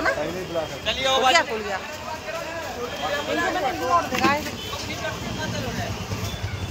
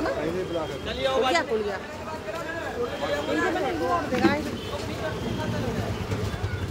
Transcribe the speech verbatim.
खुल गया खुल गया।